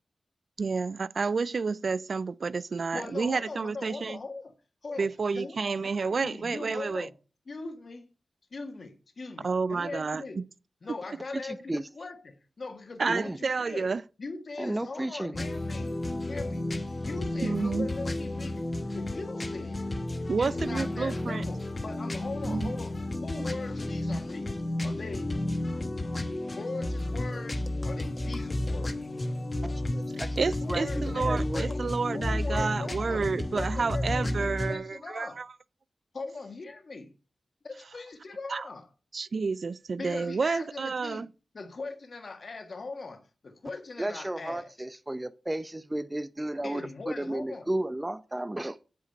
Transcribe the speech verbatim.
Yeah, I, I wish it was that simple, but it's not. Well, no, we had a hold on, conversation hold on, hold on, hold on. before you came in here. Wait, wait, wait, wait, wait. Excuse me, excuse me, excuse me. Oh my God. No, I gotta ask you this question. No, because I tell you, you said no preaching. Hear me, hear me. You said no. Let's keep reading. You said what's the blueprint? But I'm hold on, hold on. Who words these I'm reading? Are they Lord's words? Or are they Jesus' words? It's it's the Lord, it's the Lord thy God word. But however, hold on, hear me. Let's finish it up. Jesus today. Where's uh the question that I asked? Hold on. The question that I asked. Bless your heart, sis, for your patience with this dude. I would have put him in the goo a long time ago.